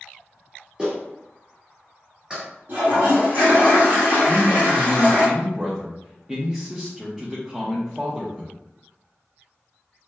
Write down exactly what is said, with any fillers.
We recognize in the brother any sister to the common fatherhood.